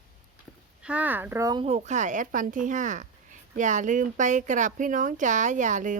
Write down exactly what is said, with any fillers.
ห้ารองหกค่ะแอดฟันที่ห้าอย่าลืมไปกลับพี่น้องจ๋าอย่าลืม